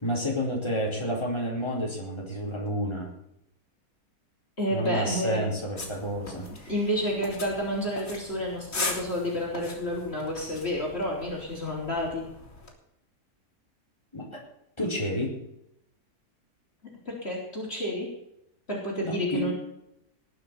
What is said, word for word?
Ma secondo te c'è la fame nel mondo e siamo andati sulla Luna? Eh Non ha beh, senso questa cosa. invece che dar da mangiare alle persone hanno speso soldi per andare sulla Luna, può essere vero, però almeno ci sono andati. Ma eh, tu c'eri? Perché tu c'eri? Per poter dire No, che io, non...